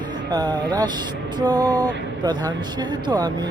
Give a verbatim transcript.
রাষ্ট্রপ্রধান, সেহেতু আমি